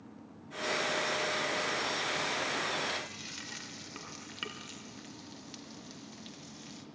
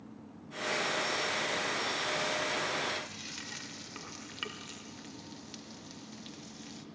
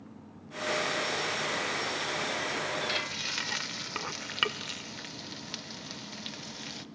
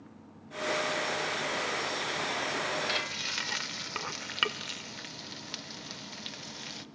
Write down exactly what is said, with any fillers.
(no speech)